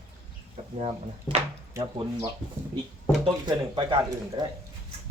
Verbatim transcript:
กับยามนะยามผลบอกอีกต้นอีกเพื่อนหนึ่งไปการอื่นก็ได้